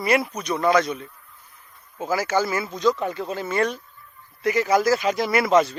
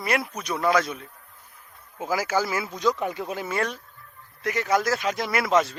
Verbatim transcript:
Main পুজো নাড়াজলে, ওখানে কাল main পুজো, কালকে ওখানে মেল থেকে কাল থেকে সার্জেন্ট মেন বাজবে।